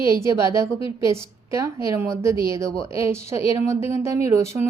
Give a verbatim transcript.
এই যে বাঁধাকপির পেস্টটা এর মধ্যে দিয়ে দেবো। এর এর মধ্যে কিন্তু আমি রসুন